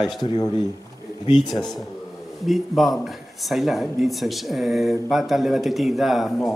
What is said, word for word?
Histori hori bihitzaz. Ba, zaila, bihitzaz. Bat alde batetik da,